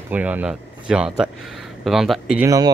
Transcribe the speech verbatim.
同样的，这样在，这刚在已经能够。